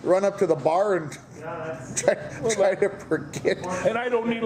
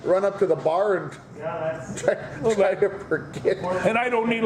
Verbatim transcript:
run up to the bar and yeah, try, try to forget. And I don't need